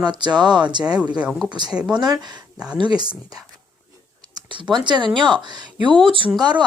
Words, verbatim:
나눴죠. 이제 우리가 연거푸 세 번을 나누겠습니다. 두 번째는요. 요 중괄호